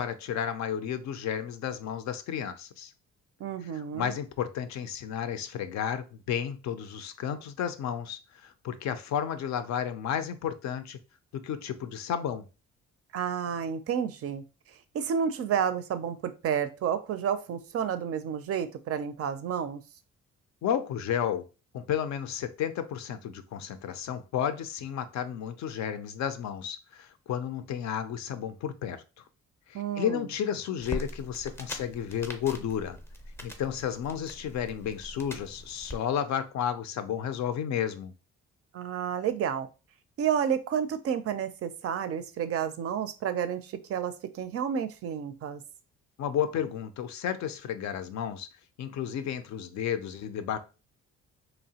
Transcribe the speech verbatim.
para tirar a maioria dos germes das mãos das crianças. O mais Uhum. importante é ensinar a esfregar bem todos os cantos das mãos, porque a forma de lavar é mais importante do que o tipo de sabão. Ah, entendi. E se não tiver água e sabão por perto, o álcool gel funciona do mesmo jeito para limpar as mãos? O álcool gel, com pelo menos setenta por cento de concentração, pode sim matar muitos germes das mãos, quando não tem água e sabão por perto. Ele não Hum, tira a sujeira que você consegue ver ou gordura. Então, se as mãos estiverem bem sujas, só lavar com água e sabão resolve mesmo. ah, legal. E olha, quanto tempo é necessário esfregar as mãos para garantir que elas fiquem realmente limpas? Uma boa pergunta. O certo é esfregar as mãos, inclusive entre os dedos e debaixo